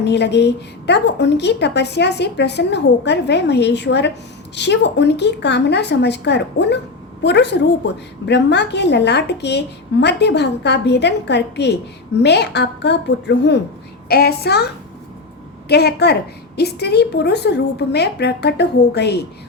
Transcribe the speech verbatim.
करने लगे। तब उनकी तपस्या से प्रसन्न होकर वह महेश्वर शिव उनकी कामना समझकर उन पुरुष रूप ब्रह्मा के ललाट के मध्य भाग का भेदन करके मैं आपका पुत्र हूँ ऐसा कहकर स्त्री पुरुष रूप में प्रकट हो गए